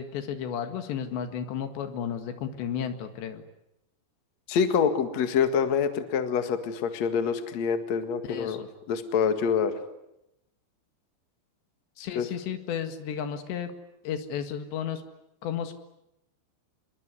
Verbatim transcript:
que se llevó algo, sino es más bien como por bonos de cumplimiento, creo. Sí, como cumplir ciertas métricas, la satisfacción de los clientes, ¿no? Que uno Eso. les pueda ayudar. Sí, sí, Entonces, sí, pues digamos que es, esos bonos, como